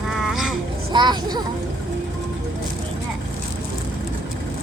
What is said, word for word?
อ่าใช่ค่ะ